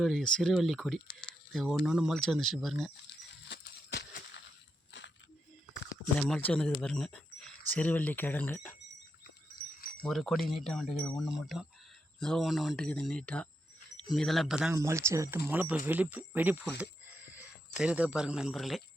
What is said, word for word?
ஒரு சிறுவள்ளி கொடி ஒன்று ஒன்று முளைச்சி வந்துச்சு பாருங்கள். இந்த முளைச்சி வந்துக்குது பாருங்கள் சிறுவள்ளி கிழங்கு. ஒரு கொடி நீட்டாக வந்துட்டுக்குது, ஒன்று மட்டும் ஏதோ ஒன்று வந்துட்டுக்குது நீட்டாக. இதெல்லாம் இப்போ தாங்க முளைச்சி எடுத்து முளைப்பு வெடி வெடி போடுது தெரியுதா பாருங்கள் நண்பர்களே.